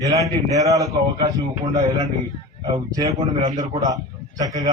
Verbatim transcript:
ఎలాంటి నేరాలకు అవకాశం ఇవ్వకుండా ఎలాంటి చేయకుండా మీరందరూ కూడా చక్కగా